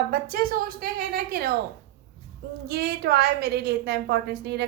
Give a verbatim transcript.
बच्चे सोचते हैं ना कि नो ये टॉय मेरे लिए इतना इम्पोर्टेंस नहीं रखता।